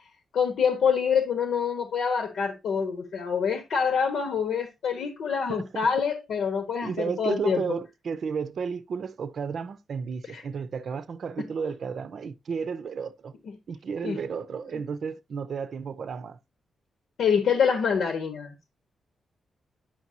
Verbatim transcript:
con tiempo libre que uno no, no puede abarcar todo. O sea, o ves K-dramas, o ves películas, o sales, pero no puedes ¿Y hacer sabes todo qué es el lo tiempo. peor? Que si ves películas o K-dramas, te envicias. Entonces te acabas un capítulo del K-drama y quieres ver otro, y quieres ver otro. Entonces no te da tiempo para más. ¿Te viste el de las mandarinas?